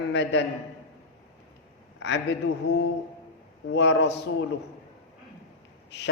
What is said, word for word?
Muhammadan abduhu wa rasuluh